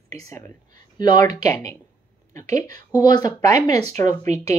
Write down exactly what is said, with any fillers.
fifty-seven. Lord Canning, okay, who was the Prime Minister of Britain